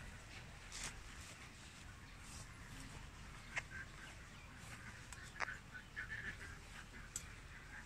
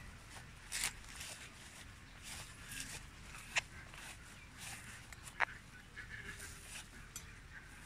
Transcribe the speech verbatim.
(no speech)